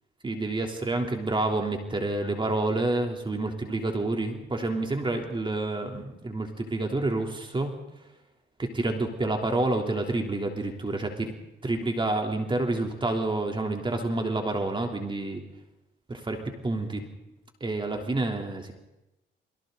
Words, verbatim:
Sì, devi essere anche bravo a mettere le parole sui moltiplicatori. Poi c'è, mi sembra il, il moltiplicatore rosso che ti raddoppia la parola o te la triplica addirittura, cioè ti triplica l'intero risultato, diciamo l'intera somma della parola, quindi per fare più punti. E alla fine sì.